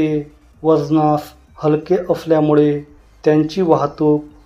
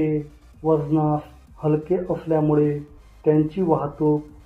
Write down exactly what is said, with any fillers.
वजनास हलके असल्यामुळे त्यांची वाहतूक